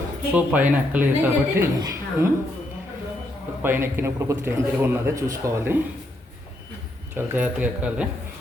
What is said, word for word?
So పైన ఎక్కలేదు కాబట్టి పైన ఎక్కినప్పుడు కొద్దిగా డేంజర్గా ఉన్నదే చూసుకోవాలి, చాలా జాగ్రత్తగా ఎక్కాలి.